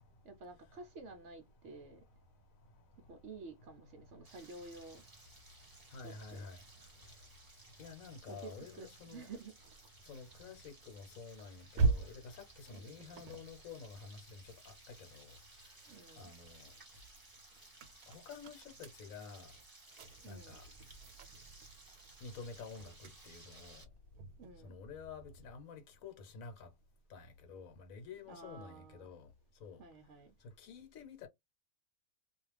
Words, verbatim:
やっぱなんか歌詞がないっていいかもしれない、その作業用。はいはいはい。いやなんか俺もそのそのクラシックもそうなんやけど、だからさっきそのミーハーどうのこうのの話でもちょっとあったけど、うん、あの他の人たちがなんか認めた音楽っていうのを、うん、その俺は別にあんまり聴こうとしなかったんやけど、まあ、レゲエもそうなんやけど、そう、はいはい、そう聞いてみた